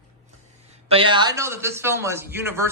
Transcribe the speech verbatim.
But yeah, I know that this film was universally